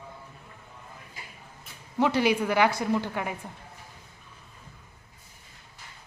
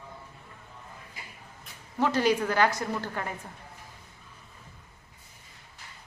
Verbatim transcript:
मोठं लिहायचं, जरा अक्षर मोठं काढायचं.